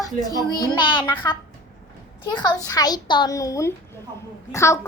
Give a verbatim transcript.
ทีวีแมนนะครับที่เขาใช้ตอนนู้นเขา